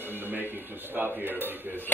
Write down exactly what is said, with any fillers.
in the making to stop here because